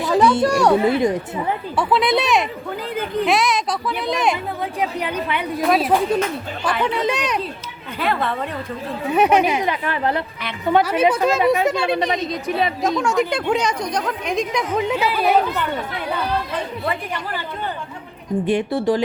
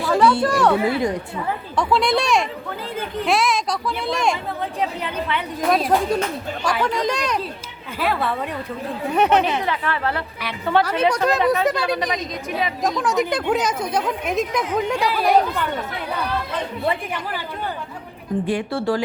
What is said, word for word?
এগুলোই রয়েছে। কখন এলে? হ্যাঁ কখন এলে? ছবি তুলে নি। কখন এলে? হ্যাঁ বাবারে ও ছবি তুলতে দেখা হয় বলো। তোমার আমি প্রথমে বুঝতে পারিনি যখন ওদিকটা ঘুরে আছো, যখন এদিকটা ঘুরলে তখন বলছি কেমন আছো। যেহেতু দোলে